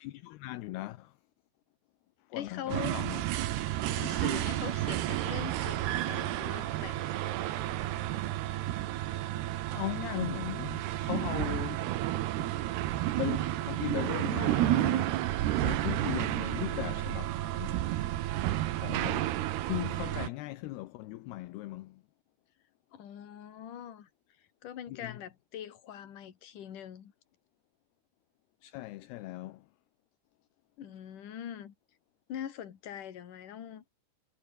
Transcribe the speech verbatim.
ทิ้งช่วงนานอยู่นะกว่าหนังเอ้ยเขาจะมาออกเขาเขียนเรื่องอะไรเอาง่ายๆเหมือนเขาเอามันบางทีเราก็เป็นรูปแบบฉบับที่เข้าใจง่ายขึ้นสำหรับคนยุคใหม่ด้วยมั้งอ๋อก็เป็นจริงการแบบตีความมาอีกทีหนึ่งๆใช่ใช่แล้วอืมน่าสนใจเดี๋ยวไม้ต้อง